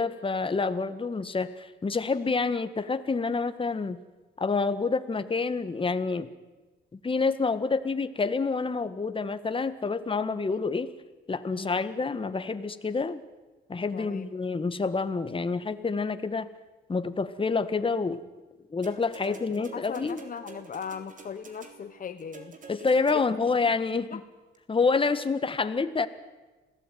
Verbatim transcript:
فلا برضو مش ه- مش هحب يعني التخفي ان انا مثلا ابقى موجودة في مكان يعني في ناس موجودة فيه بيتكلموا وانا موجودة مثلا فبسمع هما بيقولوا ايه. لا مش عايزة، ما بحبش كده. بحب تمام. اني مش هبقى م- يعني حاسة ان انا كده متطفلة كده و... وداخلة في حياة الناس حاسه ان قوي. احنا هنبقى مختارين نفس الحاجه يعني. الطيران هو يعني هو انا مش متحمسة